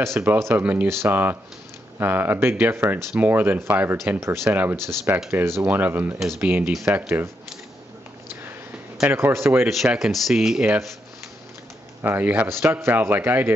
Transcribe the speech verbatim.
tested both of them, and you saw uh, a big difference, more than five or ten percent I would suspect, as one of them is being defective. And of course, the way to check and see if uh, you have a stuck valve like I did